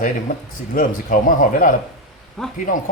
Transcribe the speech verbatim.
เดี๋ยวมันสิเริ่มสิเข้ามาหอดเวลาแล้วพี่น้อง